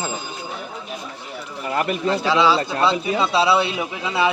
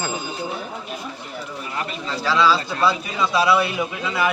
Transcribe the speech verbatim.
যারা আসতে পারছি না তারাও এই লোকেশনে